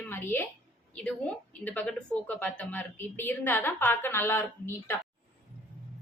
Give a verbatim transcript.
மாதிரியே இதுவும் இந்த பக்கத்து ஃபோக்கை பார்த்த மாதிரி இருக்கு. இப்படி இருந்தாதான் பார்க்க நல்லா இருக்கும் நீட்டா.